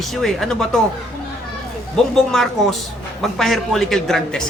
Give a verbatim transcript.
Issue eh, ano ba to? Bongbong Marcos, magpa-hair follicle drug test.